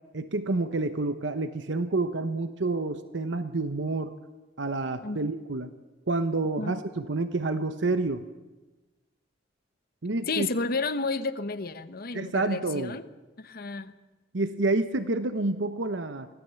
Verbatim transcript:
Es que como que le coloca, le quisieron colocar muchos temas de humor a la Ujú, película, cuando ajá, se ujú. supone que es algo serio. Listo, Sí, se y- volvieron muy de comedia, ¿no? En lugar de exacto. acción. Ajá. Y, es- y ahí se pierde como un poco la,